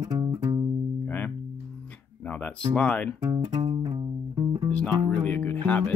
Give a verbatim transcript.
Okay? Now that slide is not really a good habit.